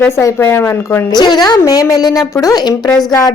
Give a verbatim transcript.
Impress అయిపోయాం అనుకోండి. మేము వెళ్ళినప్పుడు ఇంప్రెస్ గా